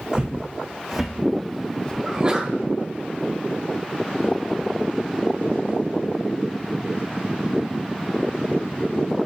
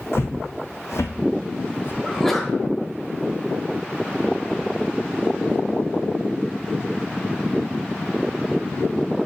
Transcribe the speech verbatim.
(no speech)